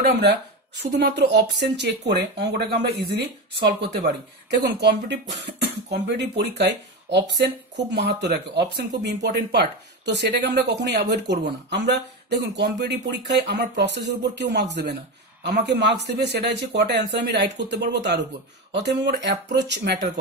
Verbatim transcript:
আমরা শুধুমাত্র option check করে অঙ্কটাকে আমরা ইজিলি সলভ করতে পারি। দেখুন কম্পিটিটিভ কম্পিটিটিভ পরীক্ষায় অপশন খুব মাহাত্ম্য রাখে, অপশন খুব ইম্পর্টেন্ট পার্ট, তো সেটাকে আমরা কখনোই অ্যাভয়েড করব না। আমরা দেখুন কম্পিটিটিভ পরীক্ষায় আমার প্রসেসের উপর কেউ মার্কস দেবে না, আমাকে মার্কস দেবে সেটা হচ্ছে কটা অ্যান্সার আমি রাইট করতে পারবো তার উপর। অতএব আমার অ্যাপ্রোচ ম্যাটার করে।